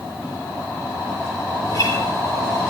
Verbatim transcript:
(no speech)